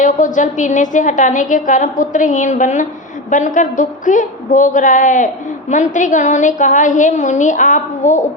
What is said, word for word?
को जल पीने से हटाने के कारण पुत्रहीन बन बनकर दुख भोग रहा है। मंत्रीगणों ने कहा, हे मुनि, आप वो